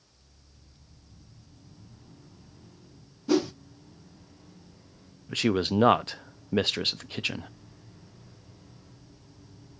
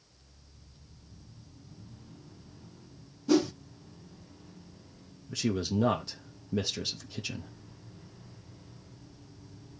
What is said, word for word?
But she was not mistress of the kitchen.